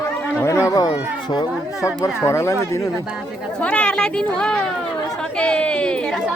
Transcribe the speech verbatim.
होइन अब सकभर छोरालाई नै दिनु नि छोराहरूलाई दिनु हो सके